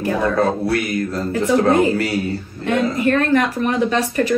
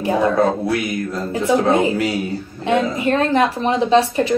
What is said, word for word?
More about we than it's just about we. me. Yeah. And hearing that from one of the best pitchers